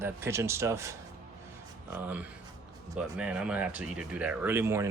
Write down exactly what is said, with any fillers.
that pigeon stuff. Um, but man, I'm gonna have to either do that early morning